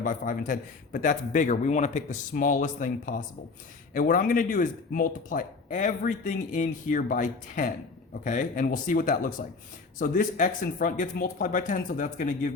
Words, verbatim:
by five and ten, but that's bigger. We want to pick the smallest thing possible. And what I'm going to do is multiply everything in here by ten, okay? And we'll see what that looks like. So this x in front gets multiplied by ten, so that's going to give